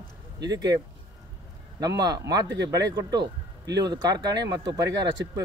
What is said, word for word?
ಇದಕ್ಕೆ ನಮ್ಮ ಮಾತಿಗೆ ಬೆಲೆ ಕೊಟ್ಟು ಇಲ್ಲಿ ಒಂದು ಕಾರ್ಖಾನೆ ಮತ್ತು ಪರಿಹಾರ ಸಿಗಬೇಕು.